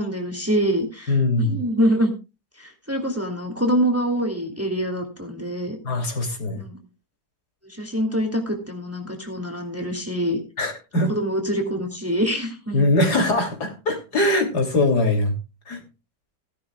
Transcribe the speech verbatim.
んでるし、うん。それこそあの子供が多いエリアだったんで、ああ、そうっすね。なんか写真撮りたくってもなんか超並んでるし、子供写り込むし、うん。あ、そうなんや。